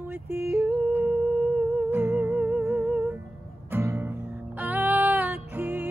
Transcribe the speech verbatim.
With you, I keep